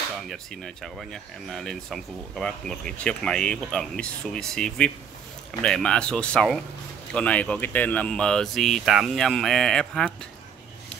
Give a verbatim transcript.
Còn Nhật xin chào các bác nhé. Em là lên sóng phục vụ các bác một cái chiếc máy hút ẩm Mitsubishi vê i pê. Em để mã số sáu. Con này có cái tên là M J tám mươi lăm E F H.